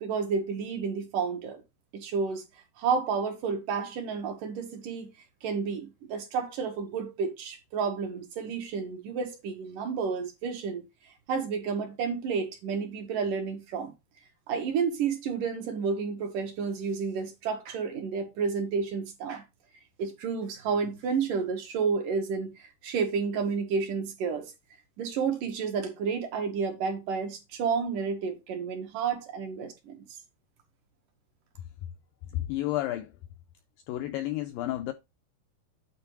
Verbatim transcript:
because they believe in the founder. It shows how powerful passion and authenticity can be. The structure of a good pitch, problem, solution, U S P, numbers, vision has become a template many people are learning from. I even see students and working professionals using the structure in their presentations now. It proves how influential the show is in shaping communication skills. The show teaches that a great idea backed by a strong narrative can win hearts and investments. You are right. Storytelling is one of the